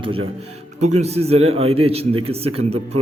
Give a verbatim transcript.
Hoca, bugün sizlere aile içindeki sıkıntı,